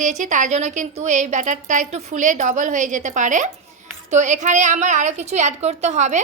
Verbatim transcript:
দিয়েছি, তার জন্য কিন্তু এই ব্যাটারটা একটু ফুলে ডবল হয়ে যেতে পারে। তো এখানে আমার আরও কিছু অ্যাড করতে হবে।